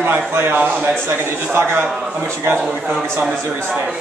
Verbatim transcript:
My play on, on that second, you just talk about how much you guys will be focused on Missouri State.